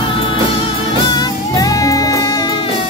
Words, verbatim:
(no speech)